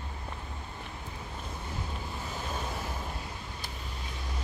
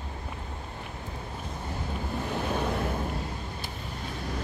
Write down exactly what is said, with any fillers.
(no speech)